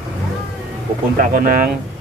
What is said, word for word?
pupunta ako ng